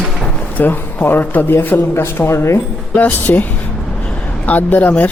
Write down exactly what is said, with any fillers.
তো অর্ডারটা দিয়ে ফেললাম কাস্টমারে আসছি আদ্দারামের